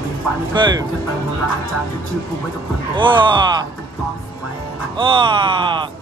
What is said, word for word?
对，哇，哇。